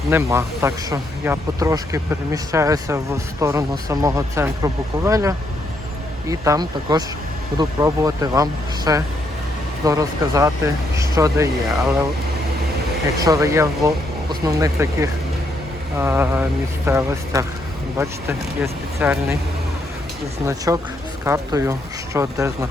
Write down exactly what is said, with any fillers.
нема. Так що я потрошки переміщаюся в сторону самого центру Буковеля. І там також буду пробувати вам ще розказати, що де є. Але якщо ви є в основних таких а, місцевостях, бачите, є спеціальний значок з картою, що де знаходиться.